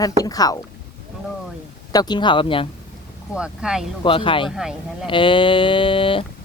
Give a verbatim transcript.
ท่านกินข้าวโดยเจ้ากินข้าวกับหยังขัวไข่ลูกขัวไข่เออ